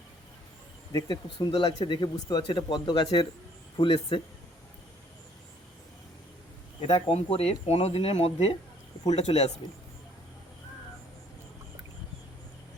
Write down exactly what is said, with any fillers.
দেখতে খুব সুন্দর লাগছে, দেখে বুঝতে পারছি এটা পদ্ম গাছের ফুল এসছে। এটা কম করে পনেরো দিনের মধ্যে ফুলটা চলে আসবে।